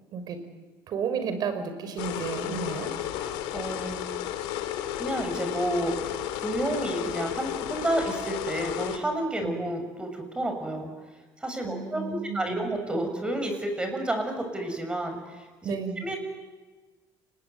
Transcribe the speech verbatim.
이게 도움이 된다고 느끼시는 게 있나요? 어 그냥 이제 뭐 조용히 그냥 한 혼자 있을 때 뭘 하는 게 너무 또 좋더라고요. 사실 뭐 음. 설거지나 이런 것도 조용히 있을 때 혼자 하는 것들이지만 이제 네. 취미